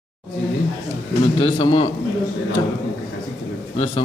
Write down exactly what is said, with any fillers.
Bueno, entonces estamos...